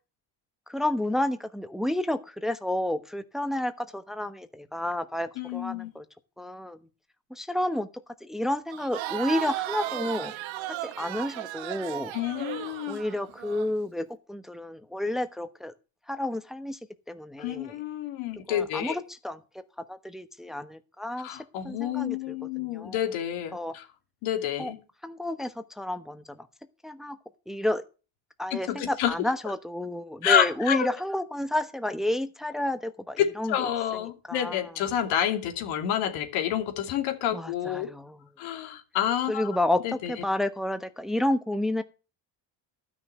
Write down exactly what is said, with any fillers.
그런 문화니까 근데 오히려 그래서 불편해할까? 저 사람이 내가 말 걸어하는 음. 걸 쪼끔 어 싫어하면 어떡하지? 이런 생각을 오히려 하나도 하지 않으셔도 음. 오히려 그 외국분들은 원래 그렇게 살아온 삶이시기 때문에 음. 그걸 네네. 아무렇지도 않게 받아들이지 않을까 어. 싶은 생각이 들거든요. 네네. 그래서 어 네네. 한국에서처럼 먼저 막 스캔하고 이러 아예 그쵸, 생각 그쵸. 안 하셔도 네 오히려 한국은 사실 막 예의 차려야 되고 막 이런 게 그쵸. 네네. '저 있으니까. 사람 나이는 대충 얼마나 될까?' 이런 것도 생각하고. 맞아요. 아 그리고 막 '어떻게 네네. 말을 걸어야 될까?' 이런 고민을